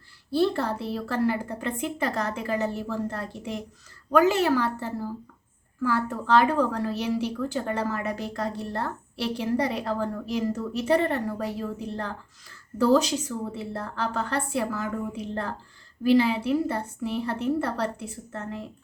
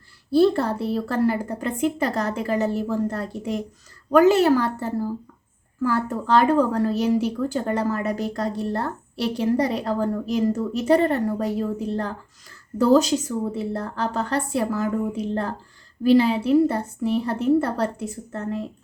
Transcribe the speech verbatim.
ಈ ಗಾದೆಯು ಕನ್ನಡದ ಪ್ರಸಿದ್ಧ ಗಾದೆಗಳಲ್ಲಿ ಒಂದಾಗಿದೆ. ಒಳ್ಳೆಯ ಮಾತನ್ನು ಮಾತು ಆಡುವವನು ಎಂದಿಗೂ ಜಗಳ ಮಾಡಬೇಕಾಗಿಲ್ಲ, ಏಕೆಂದರೆ ಅವನು ಎಂದೂ ಇತರರನ್ನು ಬೈಯುವುದಿಲ್ಲ, ದೂಷಿಸುವುದಿಲ್ಲ, ಅಪಹಾಸ್ಯ ಮಾಡುವುದಿಲ್ಲ, ವಿನಯದಿಂದ ಸ್ನೇಹದಿಂದ ವರ್ತಿಸುತ್ತಾನೆ.